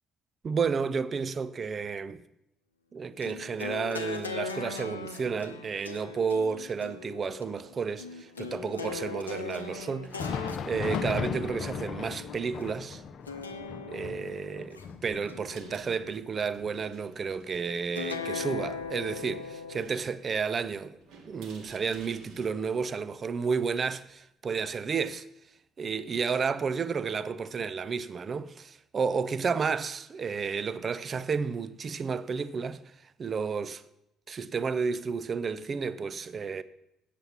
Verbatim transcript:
Bueno, yo pienso que, eh, que en general las cosas evolucionan, eh, no por ser antiguas son mejores, pero tampoco por ser modernas lo son. Eh, cada vez yo creo que se hacen más películas, eh, pero el porcentaje de películas buenas no creo que, que suba. Es decir, si antes eh, al año mm, salían mil títulos nuevos, a lo mejor muy buenas podían ser diez. Y, y ahora, pues yo creo que la proporción es la misma, ¿no? O, o quizá más. Eh, lo que pasa es que se hacen muchísimas películas. Los sistemas de distribución del cine, pues... eh,